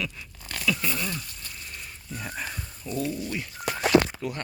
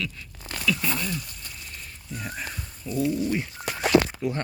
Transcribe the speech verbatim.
นี่ฮะโอ้ยดูฮะ